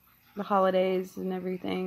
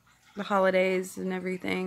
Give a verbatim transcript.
the holidays and everything.